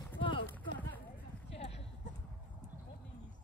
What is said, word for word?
Oh, God, that was... Yeah.